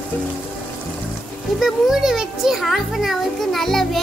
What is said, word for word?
இப்போ மூடி வச்சு half an hour க்கு நல்லா